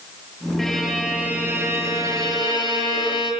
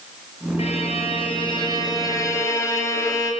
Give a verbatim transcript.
(no speech)